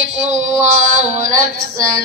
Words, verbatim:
الله نفسا